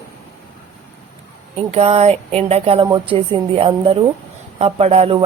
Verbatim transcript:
ఇంకా ఎండాకాలం వచ్చేసింది, అందరూ అప్పడాలు